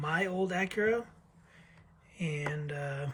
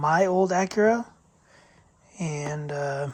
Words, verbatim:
my old Acura, and uh,